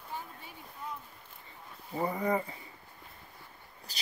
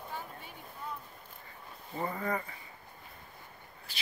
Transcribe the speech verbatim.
Found a baby frog. What?